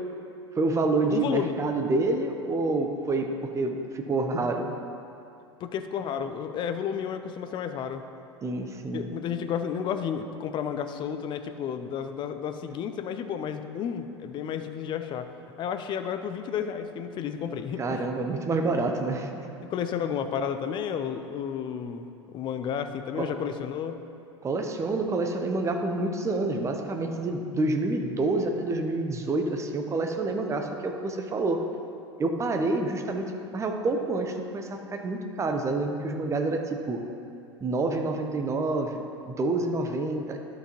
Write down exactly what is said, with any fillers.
Foi o valor de o mercado dele ou foi porque ficou raro? Porque ficou raro. É, volume um costuma ser mais raro. Sim, sim. Muita gente gosta, não gosta de comprar mangá solto, né? Tipo, das, das, das seguintes é mais de boa, mas um é bem mais difícil de achar. Aí eu achei agora por vinte e dois reais, fiquei muito feliz e comprei. Caramba, muito mais barato, né? Você coleciona alguma parada também? O, o, o mangá assim também? Ou já colecionou? Coleciono, colecionei mangá por muitos anos. Basicamente de dois mil e doze até dois mil e dezoito, assim, eu colecionei mangá, só que é o que você falou. Eu parei justamente, na real, pouco antes de começar a ficar muito caros. Eu lembro que os mangás eram tipo nove reais e noventa e nove centavos, doze reais e noventa centavos.